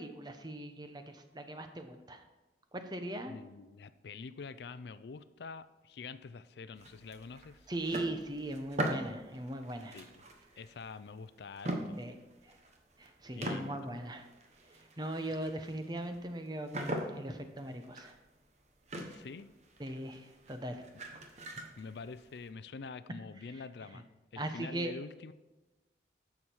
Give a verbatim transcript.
película así que la que la que más te gusta? ¿Cuál sería? La película que más me gusta, Gigantes de Acero, no sé si la conoces. Sí, sí, es muy buena, es muy buena. Sí, esa me gusta harto. Sí, sí, es muy buena. No, yo definitivamente me quedo con El efecto mariposa. ¿Sí? Sí, total. Me parece, me suena como bien la trama. El Así final que, del último